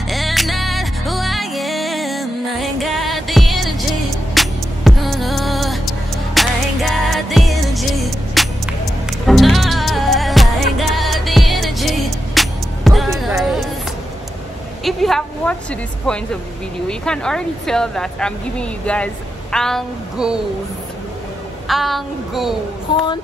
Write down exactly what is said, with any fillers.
and not who I am. I ain't got the energy. No, no, I ain't got the energy. No, I ain't got the energy. No, okay, guys. If you have watched to this point of the video, you can already tell that I'm giving you guys angles. Angles.